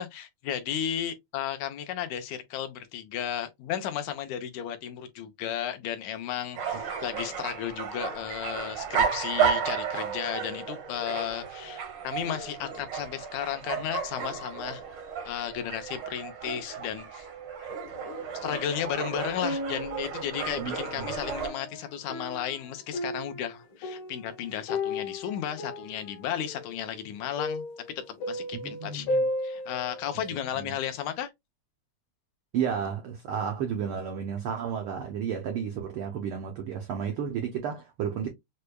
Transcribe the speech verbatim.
Jadi, eee, kami kan ada circle bertiga dan sama-sama dari Jawa Timur juga dan emang lagi struggle juga, eee, skripsi, cari kerja dan itu, eee, kami masih akrab sampai sekarang karena sama-sama, eee, generasi perintis dan struggle-nya bareng-bareng lah dan itu jadi kayak bikin kami saling menyemangati satu sama lain meski sekarang udah pindah-pindah, satunya di Sumba, satunya di Bali, satunya lagi di Malang, tapi tetap masih keep in touch. Eee, Kak Ova juga ngalami hal yang sama kah? Iya, s aku juga ngalamin yang sama, Kak. Jadi ya tadi seperti yang aku bilang waktu di asrama itu, jadi kita walaupun kit